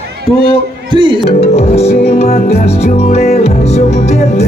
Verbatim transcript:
Two three.